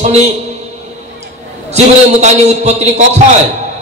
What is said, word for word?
জীবনের মতানি উৎপত্তি কথায়